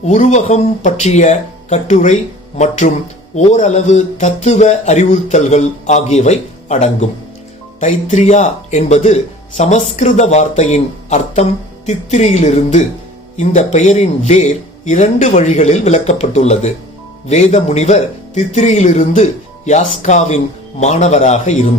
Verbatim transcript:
உருவகம் பற்றிய கட்டுரை மற்றும் ஓரளவு தத்துவ அறிவுறுத்தல்கள் ஆகியவை அடங்கும். தைத்திரியா என்பது சமஸ்கிருத வார்த்தையின் அர்த்தம் தித்திரியிலிருந்து. இந்த பெயரின் வேர் இரண்டு வழிகளில் விளக்கப்பட்டுள்ளது. வேத முனிவர் தித்திரியிலிருந்து யாஸ்காவின் மாணவராக இருந்தார்.